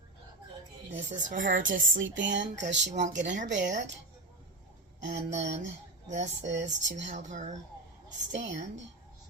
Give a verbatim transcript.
This is for her to sleep in because she won't get in her bed. And then this is to help her stand